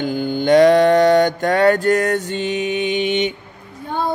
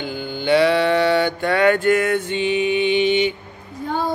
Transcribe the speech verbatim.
لا تجزي